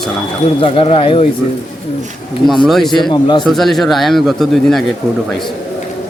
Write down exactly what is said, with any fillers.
জায়গার রায় হয়েছে, মামলা হয়েছে, চৌচল্লিশের রায় আমি গত দুই দিন আগে কোর্টও পাইছি।